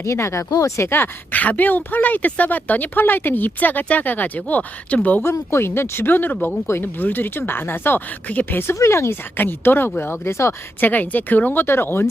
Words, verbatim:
많이 나가고 제가 가벼운 펄라이트 써봤더니 펄라이트는 입자가 작아가지고 좀 머금고 있는 주변으로 머금고 있는 물들이 좀 많아서 그게 배수 분량이 약간 있더라고요. 그래서 제가 이제 그런 것들을 언제